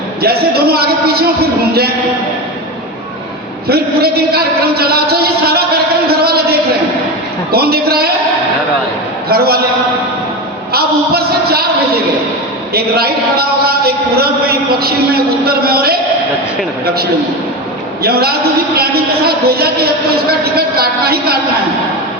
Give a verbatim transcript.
जैसे दोनों आगे पीछे हो फिर घूम जाए, फिर पूरे दिन कार्यक्रम चला। अच्छा ये सारा कार्यक्रम घर वाले देख रहे हैं, कौन देख रहा है? घर वाले। अब ऊपर से चार भेजे गए, एक राइट खड़ा होगा, एक पूरब में, एक पश्चिम में, एक उत्तर में और एक दक्षिण में। यमराज ने भी प्लानिंग के साथ भेजा कि अब तो इसका टिकट काटना ही काटना है।